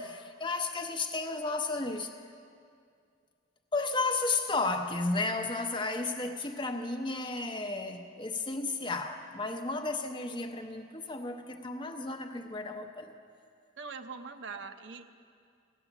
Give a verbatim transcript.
eu acho que a gente tem os nossos os nossos toques, né? Os nossos, isso daqui pra mim é essencial. Mas manda essa energia pra mim, por favor, porque tá uma zona com esse guarda-roupa ali. Não, eu vou mandar. E